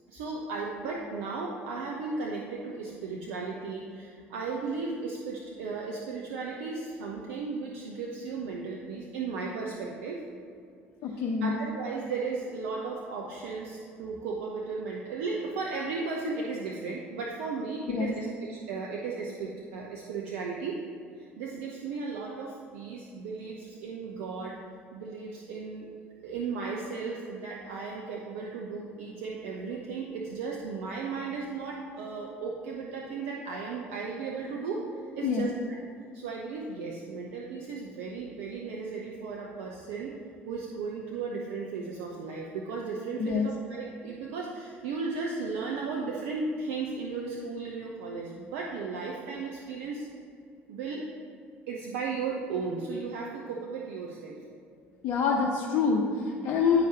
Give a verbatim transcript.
So I but now I have been connected to spirituality. I believe spirit, uh, spirituality is something which gives you mental peace in my perspective. Okay. Otherwise there is a lot of options to cope up with your mental, like for every person it is different, but for me it is Yes. spirit- uh, it is spirit, uh, spirituality. This gives me a lot of peace, beliefs in God, beliefs in in myself that I am capable to do each and everything. It's just my mind is not uh, okay with the thing that I am I'll be able to do. It's just Yes. that. So I believe yes, mental peace is very very necessary for a person who is going through a different phases of life, because different phases of Yes. life, because you will just learn about different things in your school, in your college, but lifetime experience will is by your own, so you have to cope up with yourself. Yeah, that's true. And